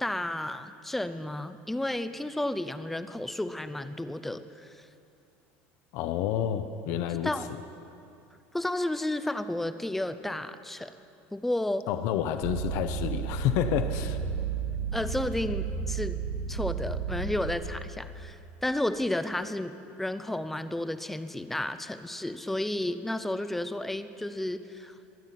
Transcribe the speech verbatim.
大镇吗？因为听说里昂人口数还蛮多的，哦，原来不知道如此。不知道是不是法国的第二大城。不过哦，那我还真是太失礼了。呃，说不定是错的，没关系，我再查一下。但是我记得它是人口蛮多的前几大城市，所以那时候就觉得说，哎，就是